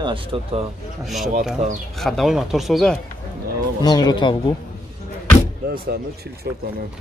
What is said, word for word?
هشتاد تا خدمات موتور سوزه نان رو تا بگو ده صد و چهل و چهار تا